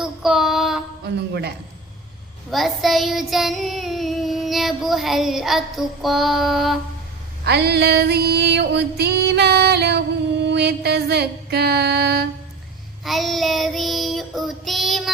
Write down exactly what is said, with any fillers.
ഒന്നും കൂടെ. വസയുജന്നബുഹൽ അത്ഖാ അല്ലദീ യുഅ്തി മാലഹു യതസക്കാ അല്ലദീ യുഅ്തി